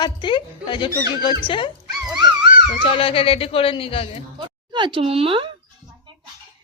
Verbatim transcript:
আত্তি এই যে টুকি করছে, তো চলো একে রেডি করে নিক আগে। কি খাচ্ছ মাম্মা?